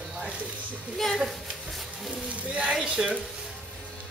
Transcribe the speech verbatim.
Ja. Wil je ijsje?